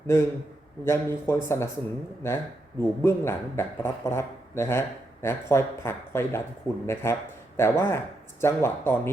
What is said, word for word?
หนึ่งยังมีคนสนับสนุนนะอยู่เบื้องหลังแบบรับๆนะฮะนะคอยผลักคอยดันคุณนะครับแต่ว่าจังหวะตอนนี้